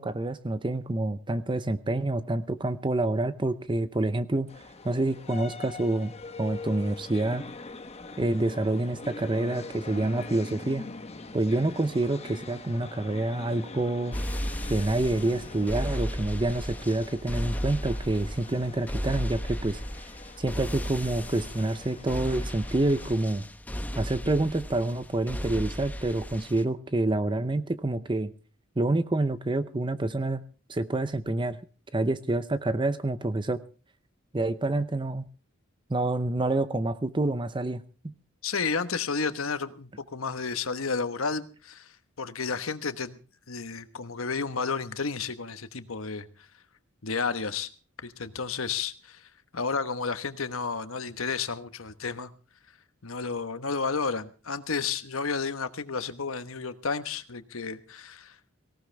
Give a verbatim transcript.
carreras que no tienen como tanto desempeño o tanto campo laboral, porque, por ejemplo, no sé si conozcas o, o en tu universidad eh, desarrollen esta carrera que se llama filosofía. Pues yo no considero que sea como una carrera algo que nadie debería estudiar o que no, ya no se tuviera que tener en cuenta o que simplemente la quitaran, ya que pues siempre hay que como cuestionarse todo el sentido y como hacer preguntas para uno poder interiorizar, pero considero que laboralmente como que lo único en lo que veo que una persona se puede desempeñar, que haya estudiado esta carrera es como profesor. De ahí para adelante no, no, no le veo como más futuro, más salida. Sí, antes solía tener un poco más de salida laboral porque la gente te, eh, como que veía un valor intrínseco en ese tipo de, de áreas, ¿viste? Entonces, ahora como la gente no, no le interesa mucho el tema, no lo, no lo valoran. Antes yo había leído un artículo hace poco en el New York Times de que